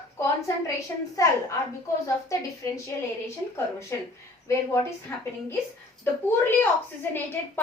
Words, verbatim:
concentration cell are because of the differential aeration corrosion, where what is happening is the poorly oxygenated